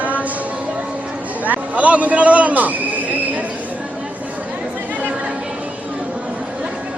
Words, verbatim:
అలా ముందు నడవాలమ్మా.